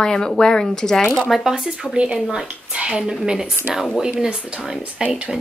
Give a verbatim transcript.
I am wearing today. But my bus is probably in like ten minutes now. What even is the time? It's eight twenty.